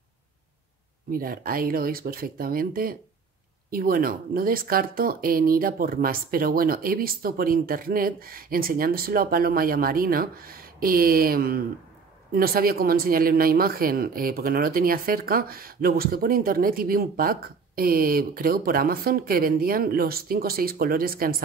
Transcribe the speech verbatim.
Mirad, ahí lo veis perfectamente. Y bueno, no descarto en ir a por más, pero bueno, he visto por internet, enseñándoselo a Paloma y a Marina, eh, no sabía cómo enseñarle una imagen eh, porque no lo tenía cerca, lo busqué por internet y vi un pack, eh, creo por Amazon, que vendían los cinco o seis colores que han sacado.